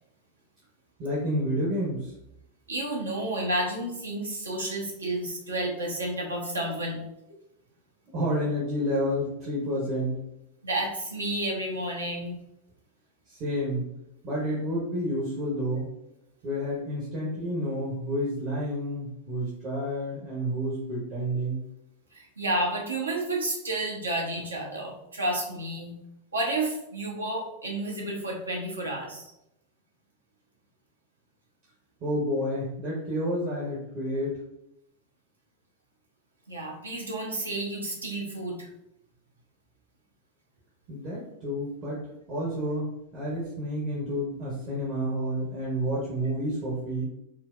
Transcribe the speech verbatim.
Like in video games. You know, imagine seeing social skills twelve percent above someone. Or energy level three percent. That's me every morning. Same. But it would be useful though. We had instantly know who is lying, who is tired, and who's pretending. Yeah, but humans would still judge each other. Trust me. What if you were invisible for twenty-four hours? Oh boy, that chaos I had created. Yeah, please don't say you'd steal food. That too, but also I'd sneak into a cinema or and watch movies for free.